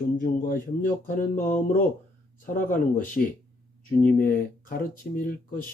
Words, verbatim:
존중과 협력하는 마음으로 살아가는 것이 주님의 가르침일 것입니다.